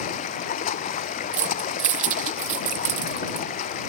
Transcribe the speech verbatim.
(no speech)